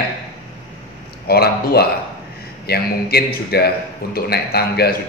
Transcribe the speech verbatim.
orang tua yang mungkin sudah untuk naik tangga sudah